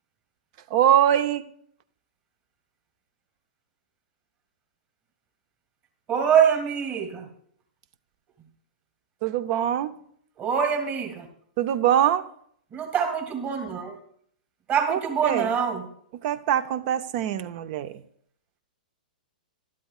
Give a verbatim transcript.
Oi, oi, amiga. Tudo bom? Oi, amiga. Tudo bom? Não tá muito bom, não. Tá Por muito bom, quê? não. O que é que tá acontecendo, mulher?